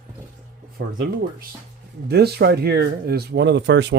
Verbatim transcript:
for the lures. This right here is one of the first ones